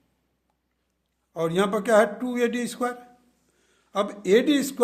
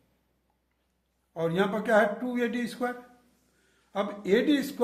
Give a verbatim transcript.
और यहाँ पर क्या है, टू ए डी स्क्वायर। अब ए डी स्क्वायर